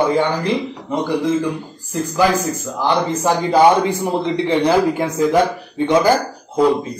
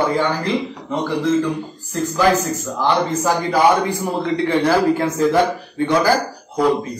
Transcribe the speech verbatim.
പറയുകയാണെങ്കിൽ നമുക്ക് എന്ത് കിട്ടും? six by six. ആറ് പീസ് ആക്കിയിട്ട് ആറ് പീസ് നമുക്ക് കിട്ടിക്കഴിഞ്ഞാൽ we can say that we got a whole piece.